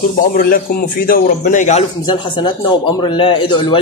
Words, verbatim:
بأمر الله تكون مفيدة وربنا يجعله في ميزان حسناتنا، وبأمر الله ادعوا الوالد